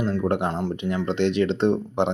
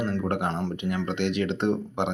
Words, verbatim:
നിങ്ങൾക്ക് ഇവിടെ കാണാൻ പറ്റും. ഞാൻ പ്രത്യേകിച്ച് എടുത്ത് പറഞ്ഞു